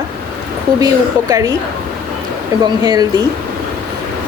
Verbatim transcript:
খুবই উপকারী এবং হেলদি।